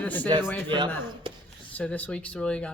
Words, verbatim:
Just stay away from yeah. that. So this week's really got